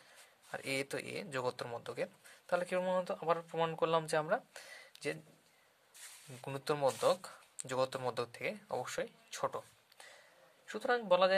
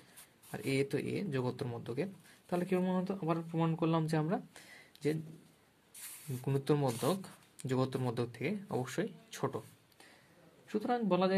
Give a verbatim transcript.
আর এ তো এ যোগোত্তর মধ্যকের। তাহলে কি আবার প্রমাণ করলাম যে আমরা যে গুণোত্তর মধ্যক যোগোত্তর মধ্যক থেকে অবশ্যই ছোট। সুতরাং বলা যায়